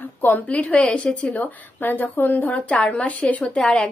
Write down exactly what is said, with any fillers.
complete হয়ে এসেছিল, মানে যখন ধরো চার মাস শেষ হতে আর এক